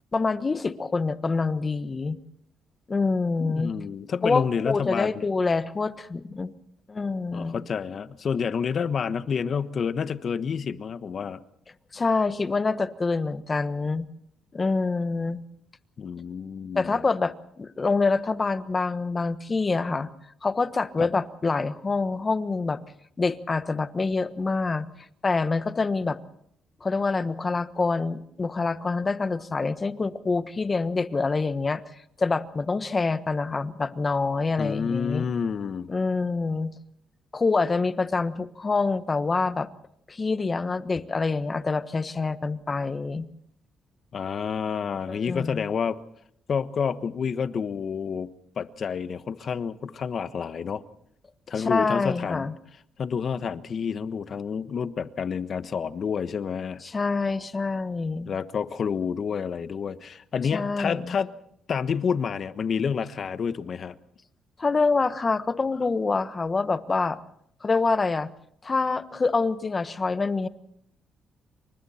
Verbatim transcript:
ประมาณยี่สิบคนเนี่ยกำลังดีอือืมมถ้าเป็นโรงเรียนเพราะว่าครูรัฐบาลจะได้ดูแลทั่วถึงอืมอ๋อเข้าใจฮะส่วนใหญ่โรงเรียนรัฐบาลนักเรียนก็เกินน่าจะเกินยี่สิบมั้งครับผมว่าใช่คิดว่าน่าจะเกินเหมือนกันอืมอืแต่ถ้าเปิดมแบบโรงเรียนรัฐบาลบางบางที่อะค่ะเขาก็จัดไว้แบบครับหลายห้องห้องหนึ่งแบบเด็กอาจจะแบบไม่เยอะมากแต่มันก็จะมีแบบเขาเรียกว่าอะไรบุคลากรบุคลากรทางด้านการศึกษาอย่างเช่นคุณครูพี่เลี้ยงเด็กหรืออะไรอย่างเงี้ยจะแบบเหมันต้องแชร์กันนะคะแบบน้อยอะไรอือย่างนี้อืมมครูอาจจะมีประจำทุกห้องแต่ว่าแบบพี่เลี้ยงอะเด็กอะไรอย่างเงี้ยอาจจะแบบแชร์แชร์กันไปอ่าอย่างนี้อืก็แสดงว่ามก็ก็คุณอุ้ยก็ดูปัจจัยเนี่ยค่อนข้างค่อนข้างหลากหลายเนาะทั้งใช่ดูทั้งสถานค่ะ ทั้งดูทั้งสถานที่ทั้งดูทั้งรูปแบบการเรียนการสอนด้วยใช่ไหม ใช่ใช่แล้วก็ครูด้วยอะไรด้วยอันเนี้ใชยถ้าถ้า่ตามที่พูดมาเนี่ยมันมีเรื่องราคาด้วยถูกไหมฮะถ้าเรื่องราคาก็ต้องดูอะค่ะว่าแบบว่าเขาเรียกว่าอะไรอะถ้าคือเอาจริงๆอะช้อยมันมี